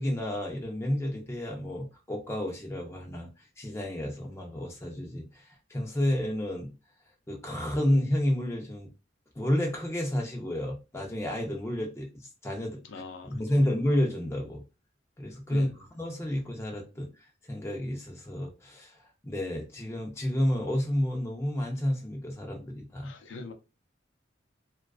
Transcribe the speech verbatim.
특히나 이런 명절이 돼야 뭐 꽃가 옷이라고 하나 시장에 가서 엄마가 옷 사주지. 평소에는 그 큰 형이 물려준 원래 크게 사시고요. 나중에 아이들 물려 자녀들 아, 그쵸. 동생들 물려준다고. 그래서 그런 네. 큰 옷을 입고 자랐던 생각이 있어서 네 지금 지금은 옷은 뭐 너무 많지 않습니까? 사람들이 다. 그래서